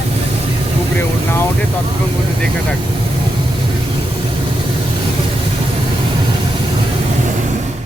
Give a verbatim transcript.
উপরে না ওঠে ততক্ষণ মধ্যে দেখে থাকবো।